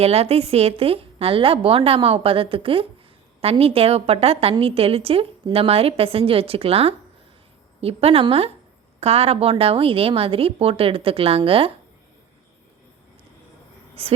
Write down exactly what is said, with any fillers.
எல்லாத்தையும் சேர்த்து நல்லா போண்டா மாவு பதத்துக்கு தண்ணி தேவைப்பட்டால் தண்ணி தெளித்து இந்த மாதிரி பிசைஞ்சு வச்சுக்கலாம். இப்போ நம்ம கார போண்டாவும் இதே மாதிரி போட்டு எடுத்துக்கலாங்க.